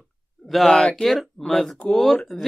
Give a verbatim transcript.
ذاكر مذكور